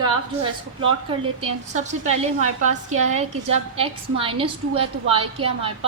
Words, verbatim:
Graph जो है इसको प्लॉट कर लेते हैं। सबसे पहले हमारे पास क्या है कि जब x माइनस टू है तो y क्या हमारे पास